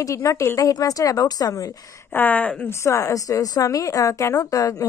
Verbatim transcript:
did not tell the headmaster about Samuel. Uh, Swami uh, cannot uh,